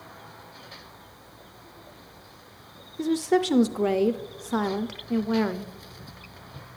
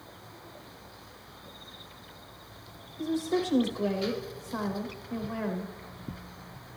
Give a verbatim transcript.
His reception was grave, silent, and wearing.